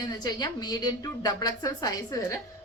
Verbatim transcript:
എന്ന് വെച്ച് കഴിഞ്ഞാൽ medium to double XL size വരെ